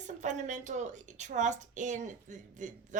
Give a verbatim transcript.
some fundamental trust in the, the,